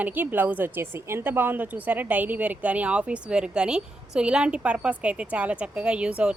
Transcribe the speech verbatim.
దానికి బ్లౌజ్ వచ్చేసి ఎంత బాగుందో చూసారా, డైలీ వేర్కి కానీ ఆఫీస్ వేర్కి కానీ సో ఇలాంటి పర్పస్కి అయితే చాలా చక్కగా యూజ్ అవుతుంది.